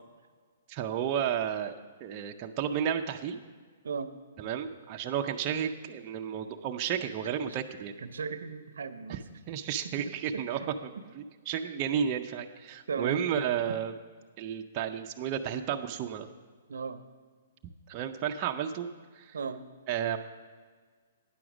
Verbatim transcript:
فهو آه، كان طلب مني اعمل تحليل. اه تمام، عشان هو كان شاكك ان الموضوع، او مش شاكك، هو غير متاكد يعني. كان شاكك في حاجه مش شاكك ان هو شاكك جنين يعني في حاجه. تمام. المهم آه، التع- اسمه ايه ده، التحليل بتاع الجرثومه ده. اه تمام، فانا عملته. اه آه،